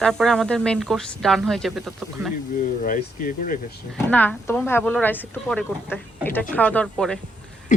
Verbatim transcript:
তারপরে আমাদের main course ডান হয়ে যাবে ততক্ষণে। রাইস কি করে রেখেছ? না, তোমার ভাই বললো রাইস একটু পরে করতে, এটা খাওয়া দাওয়ার পরে।